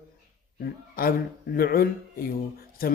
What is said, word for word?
ኣብ ልዑል እዩ